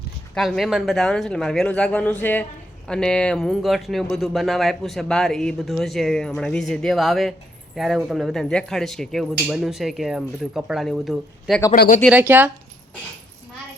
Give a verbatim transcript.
કાલ મહેમાન બધા આવવાના છે એટલે મારે વહેલું જાગવાનું છે અને મૂંગઠ ને એવું બધું બનાવવા આપ્યું છે બહાર. એ બધું હશે હમણાં વિજય દેવા આવે ત્યારે હું તમને બધાને દેખાડીશ કે કેવું બધું બન્યું છે કે આમ બધું કપડાં ને બધું. તે કપડાં ગોતી રાખ્યા